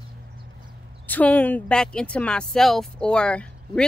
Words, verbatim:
tune back into myself or